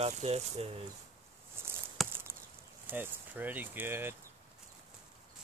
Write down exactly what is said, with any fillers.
about this is it's pretty good.